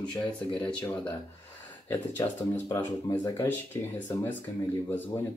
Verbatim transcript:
Включается горячая вода. Это часто у меня спрашивают мои заказчики смс-ками, либо звонят.